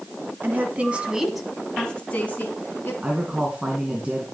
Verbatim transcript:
And have things to eat? Asked Daisy. Yep. I recall finding a dead